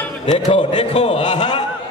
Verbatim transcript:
देखो देखो आहा